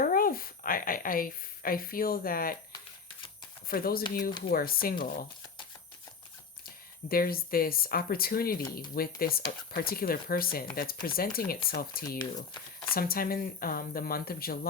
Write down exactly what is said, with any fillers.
of, I, I, I, I feel that for those of you who are single, there's this opportunity with this particular person that's presenting itself to you sometime in um, the month of July.